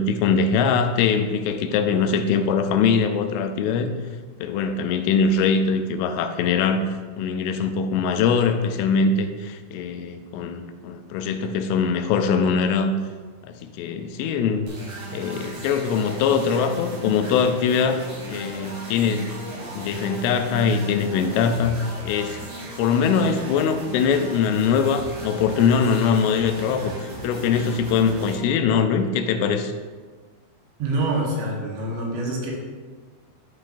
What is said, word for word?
implica un desgaste, implica quitarle, no sé, tiempo a la familia u otras actividades, pero bueno, también tiene el rédito de que vas a generar un ingreso un poco mayor, especialmente eh, con, con proyectos que son mejor remunerados. Así que sí, eh, creo que como todo trabajo, como toda actividad, eh, tiene desventajas y tiene ventajas. Es, por lo menos es bueno tener una nueva oportunidad, una nueva modelo de trabajo. Creo que en eso sí podemos coincidir, ¿no, Luis? ¿Qué te parece? No, o sea, no, no piensas que